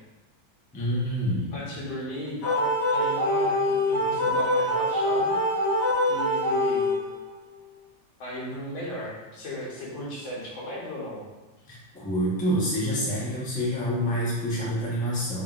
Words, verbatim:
Hum. Antes de dormir e tal. Aí lá eu consigo dar uma relaxada e aí eu durmo melhor. Você, você curte série de comédia ou não? Curto, seja série ou seja algo mais puxado para animação.